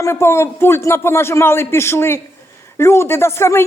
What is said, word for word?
Ми пульт понажимали, пішли. Люди, да схаменіться.